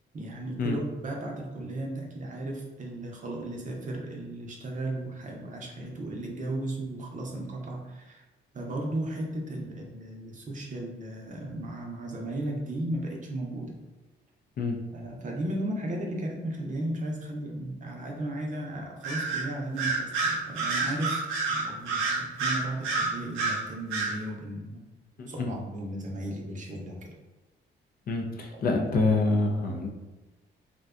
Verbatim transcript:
يعني امم. كل بقى بعد الكلية انت اكيد عارف، اللي خلاص اللي سافر، اللي اشتغل وح- وعاش حياته، اللي اتجوز وخلاص انقطع. فبرضه حتة ال- ال- السوشيال آه، مع مع زمايلك دي ما بقتش موجودة. امم. آه، فدي من ضمن الحاجات اللي كانت مخلياني مش عايز اخلي، يعني على قد ما انا عايز اخلص كلية على الاقل ماجستير، لان انا عارف ال- فيما بعد الكلية ايه اللي هيتم بيني وبين صحابي وبين زمايلي والشلة وكده. امم. لا انت